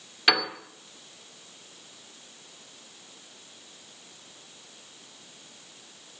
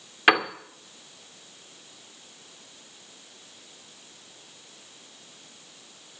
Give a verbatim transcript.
(no speech)